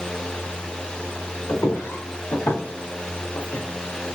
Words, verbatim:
(no speech)